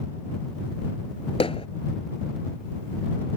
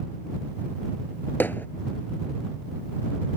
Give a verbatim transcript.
(no speech)